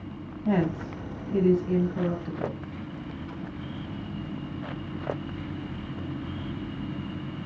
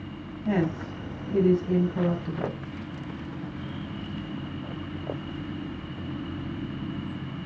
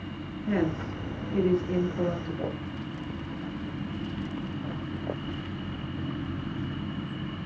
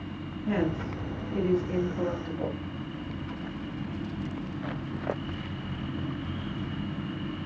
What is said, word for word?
Hence, it is incorruptible.